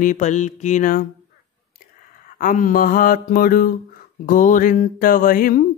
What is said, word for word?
పల్కిన అమ్మహాత్ముడు గోరింత వహిం